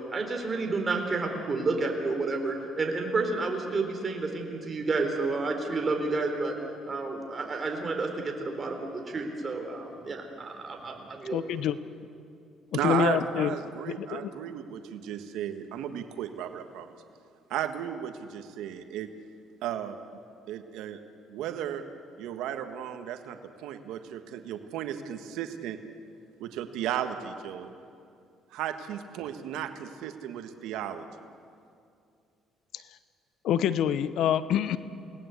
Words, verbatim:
I just really do not care how people look at me or whatever. And in person, I would still be saying the same thing to you guys. So uh, I just really love you guys, but um, I, I just wanted us to get to the bottom of the truth. So um, yeah, uh, I'm, I'm Okay, Joe. Okay, let me Nah, ask I, I you. agree. I agree with what you just said. I'm gonna be quick, Robert. I promise. I agree with what you just said. It, uh, it, uh, whether you're right or wrong, that's not the point. But your con- your point is consistent with your theology, Joe. High Chief's point's not consistent with his theology. Okay, Joey. Uh,